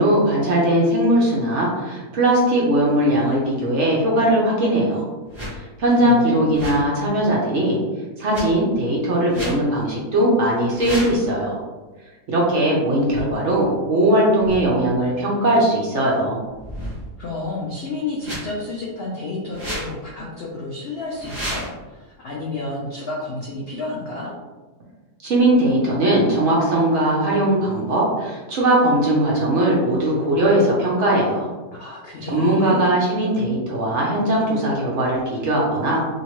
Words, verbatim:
로 관찰된 생물수나 플라스틱 오염물 양을 비교해 효과를 확인해요. 현장 기록이나 참여자들이 사진, 데이터를 모으는 방식도 많이 쓰이고 있어요. 이렇게 모인 결과로 보호 활동의 영향을 평가할 수 있어요. 그럼 시민이 직접 수집한 데이터도 과학적으로 신뢰할 수 있어? 아니면 추가 검증이 필요한가? 시민 데이터는 정확성과 활용 방법, 추가 검증 과정을 모두 고려해서 평가해요. 아, 그래. 전문가가 시민 데이터와 현장 조사 결과를 비교하거나